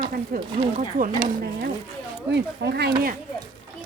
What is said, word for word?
กันเถอะลุงเขาสวดมนต์แล้วอุ้ยของใครเนี่ย